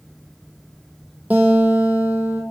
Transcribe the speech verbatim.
(no speech)